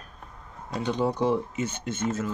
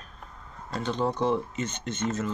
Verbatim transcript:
and the logo is is even